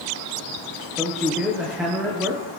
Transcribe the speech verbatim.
Don't you hear the hammer at work?